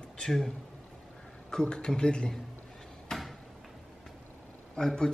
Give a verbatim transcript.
to cook completely. I put